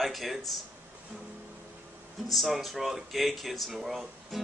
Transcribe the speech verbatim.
Hi kids. This song's for all the gay kids in the world.